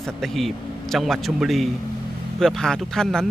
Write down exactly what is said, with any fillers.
สัตหีบจังหวัดชลบุรีเพื่อพาทุกท่านนั้น